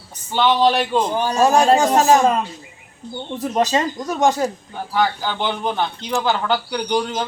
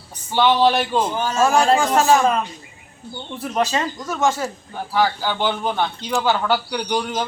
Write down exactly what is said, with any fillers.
আসসালামু আলাইকুম। ওয়া আলাইকুম আসসালাম। হুজুর বসেন। হুজুর বসেন। না থাক, আর বসবো না। কি ব্যাপার, হঠাৎ করে জরুরি ভাবে